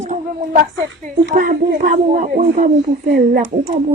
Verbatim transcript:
Ou pa bon, pa bon, ou pa bon pou fè lak, ou pa bon